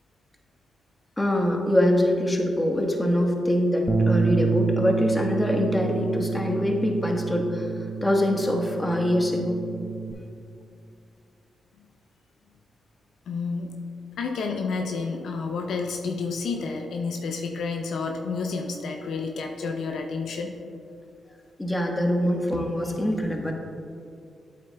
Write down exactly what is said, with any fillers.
Uh, you absolutely should go. It's one of things that uh, read about, but it's another entirely to stand where people stood thousands of uh, years ago. Mm, I can imagine. Uh, what else did you see there? Any specific shrines or museums that really captured your attention? Yeah, the Roman form was incredible.